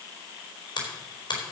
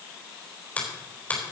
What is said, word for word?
(no speech)